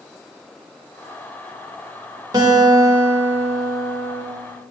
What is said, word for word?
(no speech)